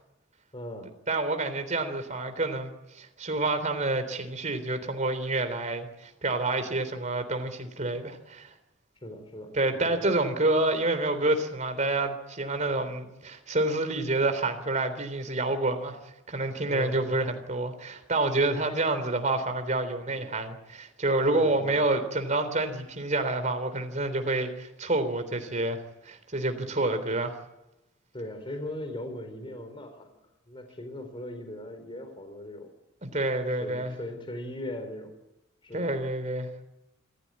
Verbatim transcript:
嗯，但我感觉这样子反而更能抒发他们的情绪，就通过音乐来表达一些什么东西之类的。是的，是的，对，但是这种歌因为没有歌词嘛，大家喜欢那种声嘶力竭的喊出来，毕竟是摇滚嘛，可能听的人就不是很多。但我觉得他这样子的话反而比较有内涵。就如果我没有整张专辑听下来的话，我可能真的就会错过这些这些不错的歌。对呀、谁说摇滚一定要呐喊？那平克·弗洛伊德也有好多这种对对对纯纯纯音乐这种，是对吧？对对，